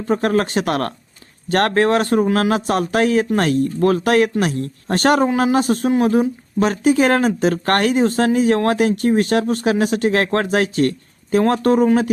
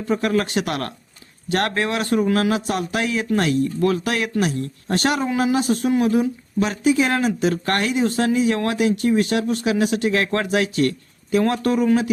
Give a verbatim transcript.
प्रकार लक्षात आला. ज्या बेवारस रुग्णांना चालताही येत नाही, बोलता येत नाही, अशा रुग्णांना ससूनमधून भरती केल्यानंतर काही दिवसांनी जेव्हा त्यांची विचारपूस करण्यासाठी गायकवाड जायचे तेव्हा तो रुग्ण